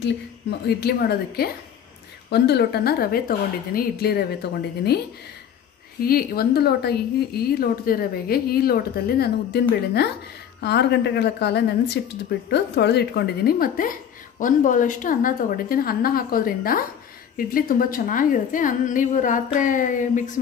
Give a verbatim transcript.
ಇಡ್ಲಿ ಇಡ್ಲಿ ಮಾಡೋದಕ್ಕೆ ಒಂದು ಲೋಟನ ರವೆ ತೊಗೊಂಡಿದ್ದೀನಿ, ಇಡ್ಲಿ ರವೆ ತೊಗೊಂಡಿದ್ದೀನಿ. ಈ ಒಂದು ಲೋಟ ಈ ಈ ಲೋಟದ ರವೆಗೆ ಈ ಲೋಟದಲ್ಲಿ ನಾನು ಉದ್ದಿನಬೇಳೆನ ಆರು ಗಂಟೆಗಳ ಕಾಲ ನೆನೆಸಿಟ್ಟು ಬಿಟ್ಟು ತೊಳೆದು ಇಟ್ಕೊಂಡಿದ್ದೀನಿ. ಮತ್ತು ಒಂದು ಬೌಲಷ್ಟು ಅನ್ನ ತೊಗೊಂಡಿದ್ದೀನಿ. ಅನ್ನ ಹಾಕೋದ್ರಿಂದ ಇಡ್ಲಿ ತುಂಬ ಚೆನ್ನಾಗಿರುತ್ತೆ. ಅನ್ನ ನೀವು ರಾತ್ರಿ ಮಿಕ್ಸ್